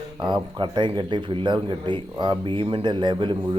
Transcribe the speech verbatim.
ആ കട്ടയും കെട്ടി ഫില്ലറും കെട്ടി ആ ബീമിൻ്റെ ലെവൽ മുഴുവൻ